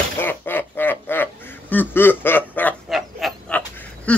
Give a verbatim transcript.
(no speech)